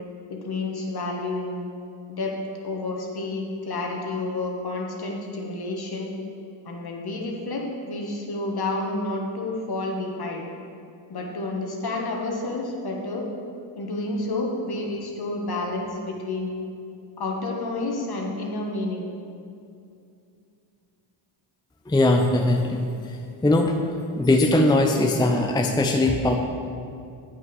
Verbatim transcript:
It means valuing depth over speed, clarity over constant stimulation. And when we reflect, we slow down not to fall behind, but to understand ourselves better. In doing so, we restore balance between outer noise and inner meaning. Yeah, definitely. You know, digital noise is uh, especially powerful